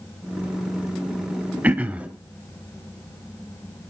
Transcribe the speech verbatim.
(no speech)